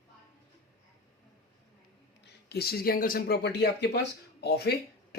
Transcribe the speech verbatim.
किस चीज के एंगल सेम प्रॉपर्टी है आपके पास? ऑफ ए